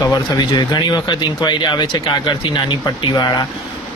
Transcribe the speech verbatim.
Cover થવી જોઈએ. ઘણી વખત ઇન્ક્વાયરી આવે છે કે આગળથી નાની પટ્ટીવાળા